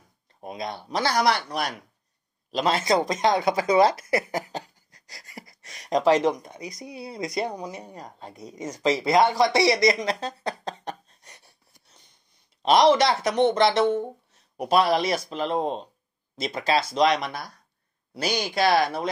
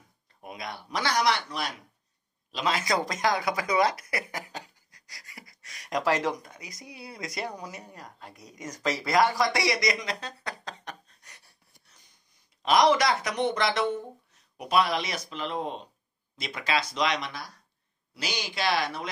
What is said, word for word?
Oh nga, manaman wan. Lamang sa upaya kapayuat. Apa idom tak risi, risi ang muna lagi. Pihak ko tayo din. Ah, udah ketemu brado. Upa alias pelalo di perkas doa mana? Nih ka